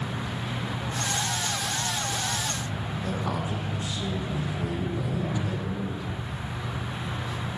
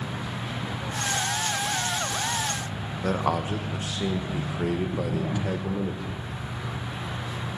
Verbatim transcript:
That object which seemed to be created by the entire